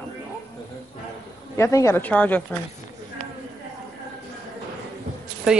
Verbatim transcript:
Yeah, I think you gotta charge it first. So yeah.